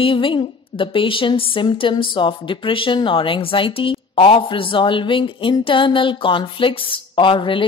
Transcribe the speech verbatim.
relieving the patient's symptoms of depression or anxiety, of resolving internal conflicts or relations